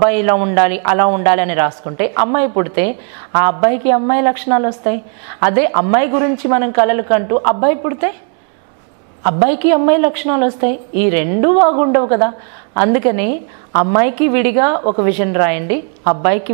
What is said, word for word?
అబ్బాయి ఇలా ఉండాలి అలా ఉండాలి అని రాసుకుంటే అమ్మాయి పుడితే ఆ అబ్బాయికి అమ్మాయి లక్షణాలు వస్తాయి. అదే అమ్మాయి గురించి మనం కలలు కంటూ అబ్బాయి పుడితే అబ్బాయికి అమ్మాయి లక్షణాలు వస్తాయి. ఈ రెండు బాగుండవు కదా. అందుకని అమ్మాయికి విడిగా ఒక విజన్ రాయండి, అబ్బాయికి